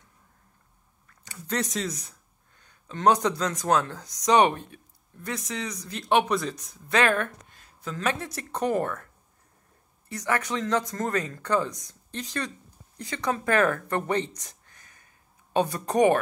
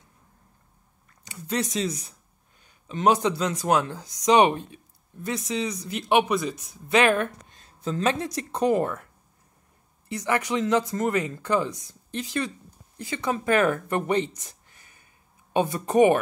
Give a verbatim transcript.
This is a most advanced one. So this is the opposite. There, the magnetic core is actually not moving, because if you if you compare the weight of the core